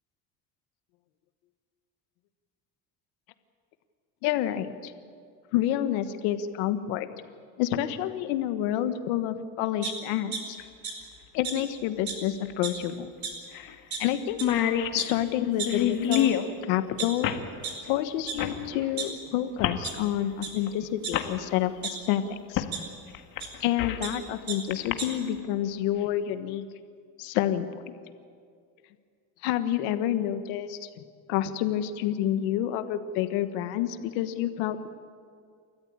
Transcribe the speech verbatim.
You're right. Realness gives comfort, especially in a world full of polished ads. It makes your business approachable. And I think Mari, starting with the little Leo. capital forces you to focus on authenticity instead of aesthetics. And that authenticity becomes your unique selling point. Have you ever noticed customers choosing you over bigger brands because you felt